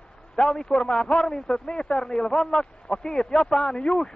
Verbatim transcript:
de amikor már harmincöt méternél vannak, a két japán Yu